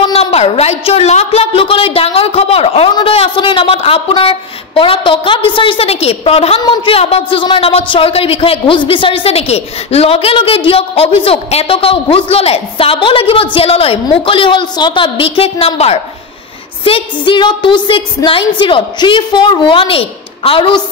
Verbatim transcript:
phone number ৰাজ্যৰ লাখ লাখ লোকলৈ ডাঙৰ খবৰ অৰুণোদয় আঁচনিৰ নামত আপোনাৰ পৰা টকা বিচাৰিছে নেকি প্ৰধানমন্ত্ৰী আৱাস যোজনাৰ নামত চৰকাৰী বিষয়ে ঘুষ বিচাৰিছে নেকি লগে লগে দিয়ক অভিযোগ এটকাও ঘুষ ললে যাব লাগিব জেললৈ মুকলি হল ছটা বিশেষ number six zero two six nine zero three four one eight আৰু